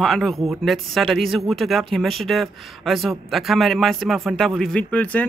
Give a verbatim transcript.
andere Routen. Letztes Jahr hat er diese Route gehabt, hier Meschede. Also da kann man meist immer von da, wo die Windmühlen sind,